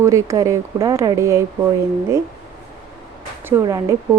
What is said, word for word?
Puri curry కూడా ready అయిపోయింది చూడండి.